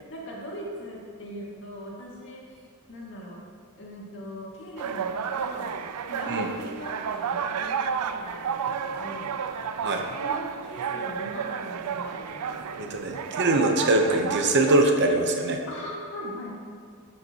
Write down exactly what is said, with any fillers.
なんかドイツっていうと私なんだろう、うんとケンタえっとね、ケルンの近くにデュッセルドルフってありますよね。